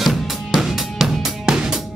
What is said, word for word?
(no speech)